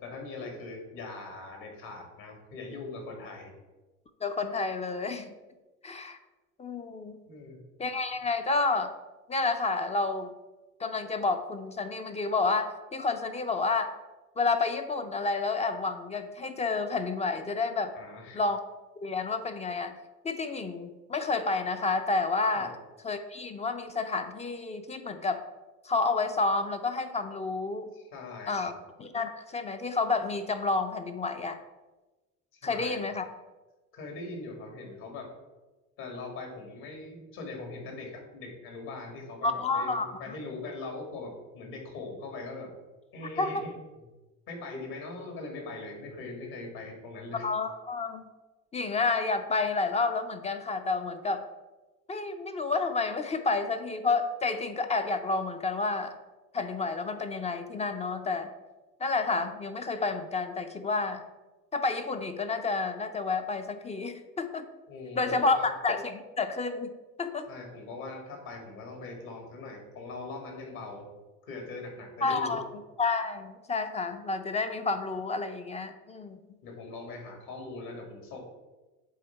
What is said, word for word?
แต่ถ้ามีอะไรคืออย่าเด็ดขาดนะอย่ายุ่งกับคนไทยเจอคนไทยเลยอืมอืมยังไงยังไงก็เนี่ยแหละค่ะเรากำลังจะบอกคุณซันนี่เมื่อกี้บอกว่าที่คอนซันนี่บอกว่าเวลาไปญี่ปุ่นอะไรแล้วแอบหวังอยากให้เจอแผ่นดินไหวจะได้แบบอ่ลาองเรียนว่าเป็นไงอะที่จริงหญิงไม่เคยไปนะคะแต่ว่าเคยได้ยินว่ามีสถานที่ที่เหมือนกับเขาเอาไว้ซ้อมแล้วก็ให้ความรู้ใช่เอ่อครับที่นั่นใช่ไหมที่เขาแบบมีจำลองแผ่นดินไหวอะเคยใช่ได้ยินไหมคะเคยได้ยินอยู่ครับเห็นเขาแบบแต่เราไปผมไม่ส่วนใหญ่ผมเห็นแต่เด็กอะเด็กอนุบาลที่เขาไปอ๋บอกให้อ ไปให้รู้กันเราก็กลัวแบบเหมือนเด็กโขงเข้าไปก็แบบเอะไม่ไปดีไหมเนาะก็เลยไม่ไปเลยไม่เคยไม่เคยไปตรงนั้นเลยอ๋อหญิงอ่ะอยากไปหลายรอบแล้วเหมือนกันค่ะแต่เหมือนกับไม่ไม่รู้ว่าทำไมไม่ได้ไปสักทีเพราะใจจริงก็แอบอยากลองเหมือนกันว่าแผ่นดินไหวแล้วมันเป็นยังไงที่นั่นเนาะแต่นั่นแหละค่ะยังไม่เคยไปเหมือนกันแต่คิดว่าถ้าไปญี่ปุ่นอีกก็น่าจะน่าจะแวะไปสักที อืม โดยเฉพาะหลังจากสิ่งที่เกิดขึ้น ใช่ผมก็ว่าถ้าไปผมก็ต้องไปลองสักหน่อยของเรารอบนั้นยังเบาเผื่อเจอหนักๆจะใช่ได้รู้ใช่ใช่ค่ะเราจะได้มีความรู้อะไรอย่างเงี้ยอืมเดี๋ยวผมลองไปหาข้อมูลแล้วเดี๋ยวผมส่ง